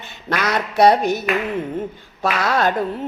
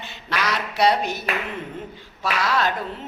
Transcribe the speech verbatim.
நாற்கவியும் பாடும்